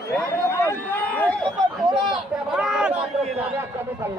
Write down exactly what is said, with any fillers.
कमी